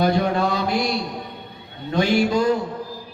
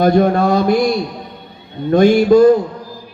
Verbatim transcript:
ভজনামি নৈব